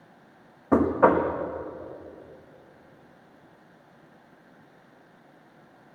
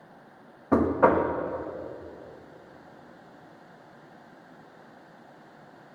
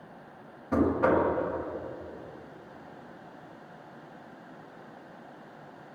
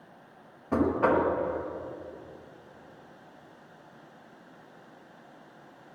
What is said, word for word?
(no speech)